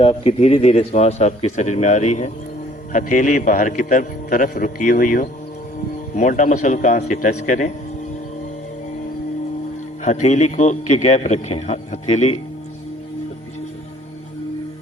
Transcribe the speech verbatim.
आपकी धीरे धीरे श्वास आपके शरीर में आ रही है। हथेली बाहर की तरफ तरफ रुकी हुई हो, मोटा मसल कान से टच करें, हथेली को के गैप रखें, हथेली